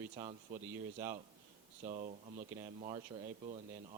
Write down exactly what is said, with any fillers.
three times before the year is out. So I'm looking at March or April, and then